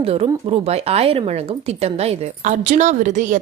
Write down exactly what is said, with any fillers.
தோறும் ரூபாய் ஆயிரம் வழங்கும் திட்டம் தான் இது. அர்ஜுனா விருது